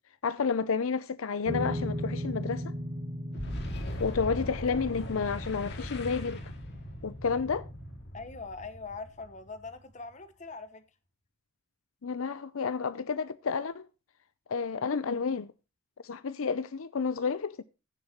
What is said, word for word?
عارفة لما تعملي نفسك عيانة بقى عشان ما تروحيش المدرسة، وتقعدي تحلمي انك ما عشان ما عملتيش الواجب والكلام ده. ايوه ايوه، عارفه الموضوع ده، انا كنت بعمله كتير على فكره. يا لهوي، انا قبل كده جبت قلم، آه قلم الوان. صاحبتي قالت لي كنا صغيرين في ابتدائي،